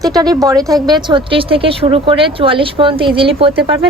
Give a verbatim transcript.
প্রত্যেকটারই body থাকবে ছত্রিশ থেকে শুরু করে চুয়াল্লিশ পর্যন্ত ইজিলি পরতে পারবেন।